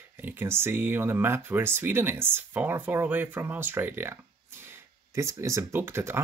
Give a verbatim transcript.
And you can see on the map where Sweden is, far, far away from Australia. This is a book that